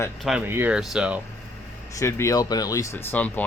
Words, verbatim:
time of year, so should be open at least at some point.